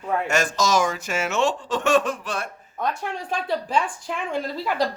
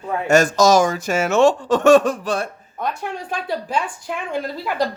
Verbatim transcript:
right. as our channel, but our channel is like the best channel, and then we got the